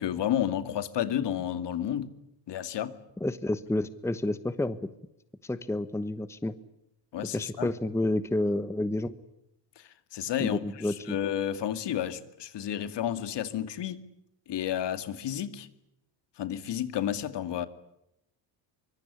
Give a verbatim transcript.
Que vraiment on n'en croise pas deux dans, dans le monde, des Asia. Ouais, elle, se laisse, elle se laisse pas faire, en fait. C'est pour ça qu'il y a autant de divertissement. Ouais, Parce qu'à c'est chaque fois, elles ça. font jouer avec, euh, avec des gens. C'est ça, et en Donc, tu vois, plus, tu- euh, enfin aussi, bah, je, je faisais référence aussi à son Q I et à son physique. Enfin, des physiques comme Asia, t'en vois.